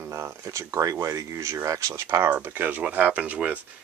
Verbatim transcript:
uh, it's a great way to use your excess power, because what happens with